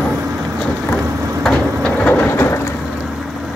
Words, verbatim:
(no speech)